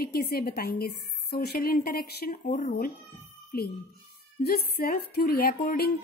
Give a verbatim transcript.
तरीके से बताएंगे, सोशल इंटरेक्शन और रोल प्लेइंग। जो सेल्फ थ्योरी है, अकॉर्डिंग